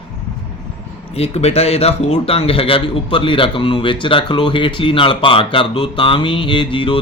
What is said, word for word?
ਇੱਕ ਬੇਟਾ ਇਹਦਾ ਹੋਰ ਢੰਗ ਹੈਗਾ ਵੀ ਉੱਪਰਲੀ ਰਕਮ ਨੂੰ ਵਿੱਚ ਰੱਖ ਲਓ, ਹੇਠਲੀ ਨਾਲ ਭਾਗ ਕਰ ਦਿਓ ਤਾਂ ਵੀ ਇਹ ਜ਼ੀਰੋ